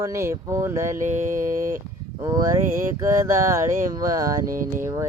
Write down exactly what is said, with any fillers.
ने फुलले वर एक डाळिंबाने निव